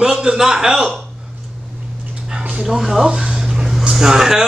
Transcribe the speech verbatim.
Milk does not help. It don't help? No.